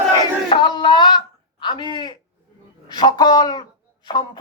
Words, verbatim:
ইনশাআল্লাহ আমি সকল